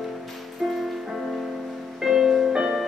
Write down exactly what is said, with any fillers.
(no speech)